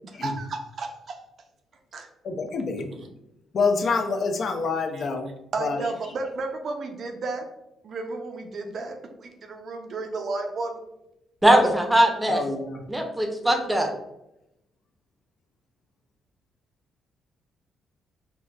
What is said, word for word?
That could be. Well, it's not. It's not live though. I but... know, but remember when we did that? Remember when we did that? We did a room during the live one. That was a hot mess. Oh, yeah. Netflix fucked up.